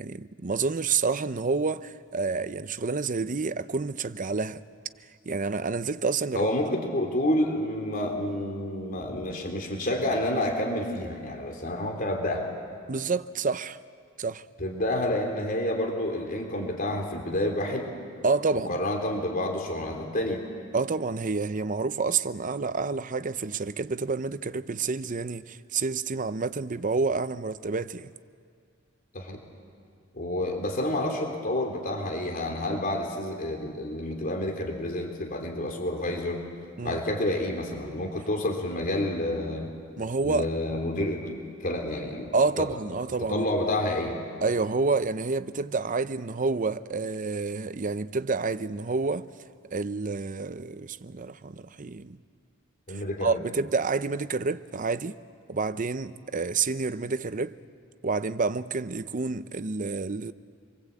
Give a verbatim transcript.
يعني ما اظنش الصراحه ان هو آه، يعني شغلانه زي دي اكون متشجع لها. يعني انا انا نزلت اصلا هو جربت. ممكن تكون تقول ما ما مش مش متشجع ان انا اكمل فيها يعني، بس انا ممكن ابداها. بالظبط، صح صح. تبداها لان هي برضو الانكم بتاعها في البدايه واحد اه طبعا. مقارنه ببعض الشغلانات التانية. اه طبعا، هي هي معروفه اصلا، اعلى اعلى حاجه في الشركات بتبقى الميديكال ريبيل سيلز، يعني سيلز تيم عامه بيبقى هو اعلى مرتبات يعني. ده حقيقي. و... بس انا ما اعرفش التطور بتاعها ايه يعني، هل بعد السيز... ال- لما تبقى ميديكال ريبريزنتيف بعدين تبقى سوبرفايزر، بعد كده تبقى ايه مثلا، ممكن توصل في المجال آه، ما هو لمدير كلام يعني. اه طبعا، اه طبعا. التطلع بتاعها ايه؟ ايوه، هو يعني هي بتبدأ عادي ان هو آه يعني بتبدأ عادي ان هو ال آه، بسم الله الرحمن الرحيم. اه، الميديكال. بتبدأ عادي ميديكال ريب عادي، وبعدين سينيور ميديكال ريب، وبعدين بقى ممكن يكون